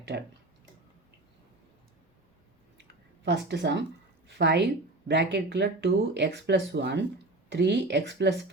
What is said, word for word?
First sum, five bracket two x plus one, three x plus